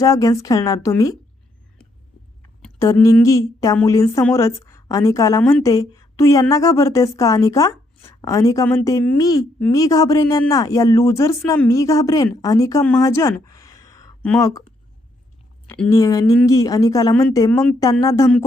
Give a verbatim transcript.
कोणाच्या अगेन्स्ट खेळणार तुम्ही? तर निंगी त्या मुलींसमोरच अनिकाला म्हणते, तू यांना घाबरतेस का अनिका? अनिका म्हणते, मी मी घाबरेन यांना, या लूजर्सना मी घाबरेन, अनिका महाजन. मग नि निंगी अनिकाला म्हणते, मग त्यांना धमक